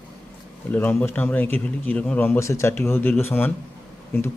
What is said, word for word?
তাহলে রম্বসটা আমরা এঁকে ফেলি কীরকম। রম্বসের চারটি বাহু দৈর্ঘ্য সমান, কিন্তু